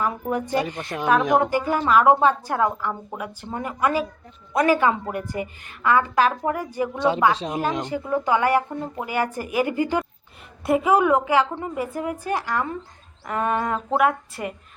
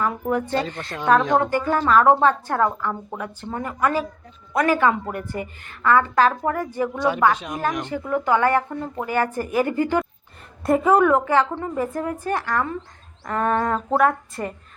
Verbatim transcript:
আম কুড়াচ্ছে। তারপর দেখলাম আরো বাচ্চারাও আম কুড়াচ্ছে, মানে অনেক অনেক আম পড়েছে। আর তারপরে যেগুলো বাকিলাম সেগুলো তলায় এখনো পড়ে আছে। এর ভিতর থেকেও লোকে এখনো বেছে বেছে আম কুড়াচ্ছে।